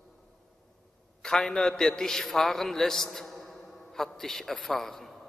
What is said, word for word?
Keiner, der dich fahren lässt, hat dich erfahren.